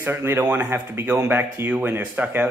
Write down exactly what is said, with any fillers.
Certainly don't want to have to be going back to you when they're stuck out